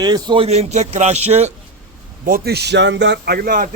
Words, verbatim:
ਇਸ ਤੋਂ ਹੀ ਦਿਨ 'ਚ ਕ੍ਰਸ਼ ਬਹੁਤ ਹੀ ਸ਼ਾਨਦਾਰ ਅਗਲਾ